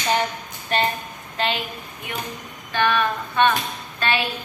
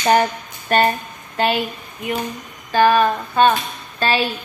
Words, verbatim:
த த தை யும் த ஹ தை